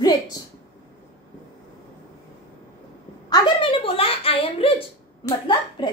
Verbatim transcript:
Rich. अगर मैंने बोला है आई एम रिच, मतलब